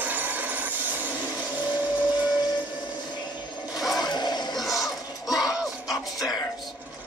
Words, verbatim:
Upstairs!